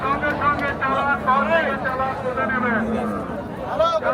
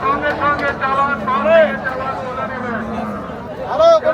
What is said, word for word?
সঙ্গে সঙ্গে চালান, চালান তুলে নেবেন।